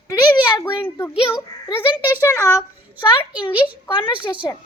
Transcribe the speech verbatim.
Today we are going to give presentation of short English conversation.